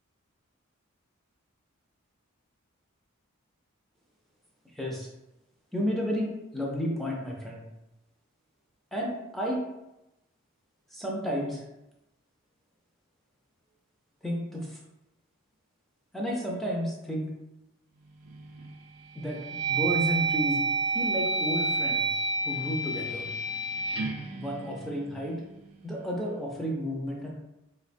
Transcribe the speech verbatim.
Yes, you made a very lovely point, my friend. And I sometimes think the f- and I sometimes think that birds and trees feel like old friends who grew together, one offering height, the other offering movement